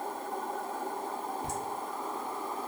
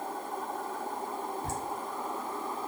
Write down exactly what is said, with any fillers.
(no speech)